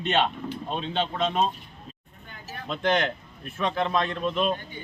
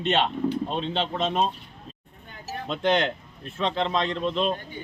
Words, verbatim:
India ಅವರಿಂದ ಕೂಡ ಮತ್ತೆ ವಿಶ್ವಕರ್ಮ ಆಗಿರ್ಬೋದು,